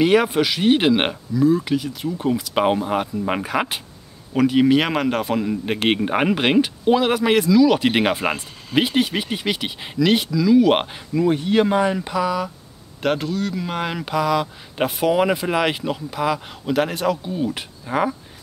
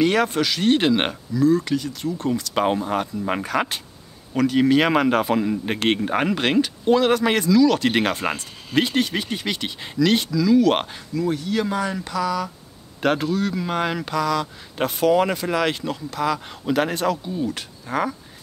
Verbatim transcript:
mehr verschiedene mögliche Zukunftsbaumarten man hat und je mehr man davon in der Gegend anbringt, ohne dass man jetzt nur noch die Dinger pflanzt. Wichtig, wichtig, wichtig. Nicht nur, nur hier mal ein paar, da drüben mal ein paar, da vorne vielleicht noch ein paar und dann ist auch gut. Ja?